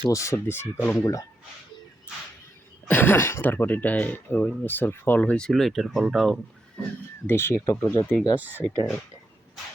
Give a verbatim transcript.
বছর দিছি কলমগুলা। তারপর এটায় ওই বছর ফল হয়েছিল, এটার ফলটাও দেশি একটা প্রজাতির গাছ, এটা